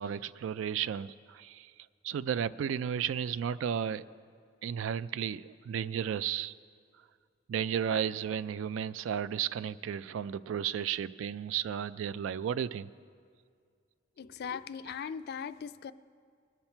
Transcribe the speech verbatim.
or explorations. So the rapid innovation is not uh, inherently dangerous. Danger is when humans are disconnected from the process shaping uh, their life. What do you think? Exactly, and that disconnect